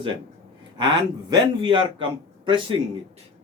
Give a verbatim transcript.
and when we are compressing it,